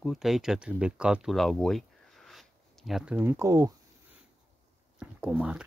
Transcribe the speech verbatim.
făcut aici, trebuie catul la voi. Iată încă o comadă.